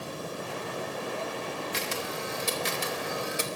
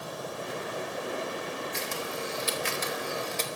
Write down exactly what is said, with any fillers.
(no speech)